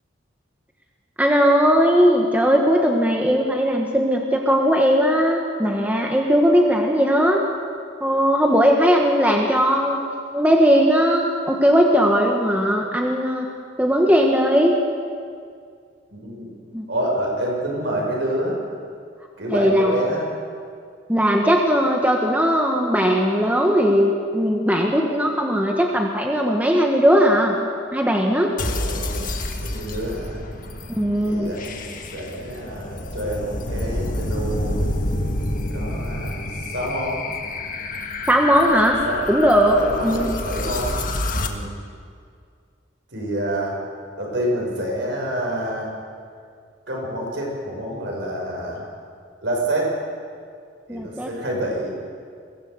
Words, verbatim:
Anh ơi, trời ơi cuối tuần này em phải làm sinh nhật cho con của em á, mà em chưa có biết làm gì hết. Ờ, Hôm bữa em thấy anh làm cho con bé Thiên á, ok quá trời luôn mà. Anh ờ, tư vấn cho em đi. Ừ. Ủa là em tính mời mấy đứa, kiểu Thì bạn của bé là á? làm chắc ờ, cho tụi nó bàn lớn thì ừ, bạn của nó không à, chắc tầm khoảng ờ, mười mấy hai mươi đứa à, hai bàn á. Hai mươi đứa hả? Ừ. Vậy anh sẽ à, cho em một cái menu có à, sáu món. Sáu món hả? Cũng được. Ừ. Sáu món. Ừ. Thì à, đầu tiên mình sẽ à, có một món chính, một món gọi là la set, thì Là nó sẽ sếp. khai vị.